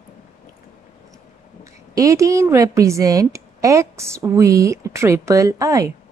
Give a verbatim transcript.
eighteen represent X V triple I.